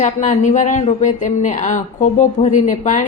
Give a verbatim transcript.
શાકના નિવારણ રૂપે તેમને આ ખોબો ભરીને પાણી